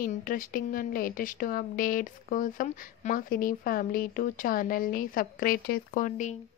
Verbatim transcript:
Interesting and latest updates కోసం మా సినీ family two ఛానల్ని సబ్స్క్రైబ్ చేసుకోండి.